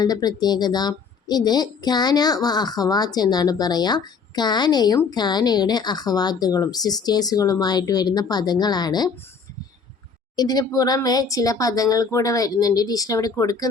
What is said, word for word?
യുടെ പ്രത്യേകത ഇത് കാന വ അഖവാത്ത് എന്നാണ് പറയുക. കാനയും കാനയുടെ അഖവാത്തുകളും സിസ്റ്റേഴ്സുകളുമായിട്ട് വരുന്ന പദങ്ങളാണ്. ഇതിന് പുറമെ ചില പദങ്ങൾ കൂടെ വരുന്നുണ്ട്. ടീച്ചർ അവിടെ കൊടുക്കുന്ന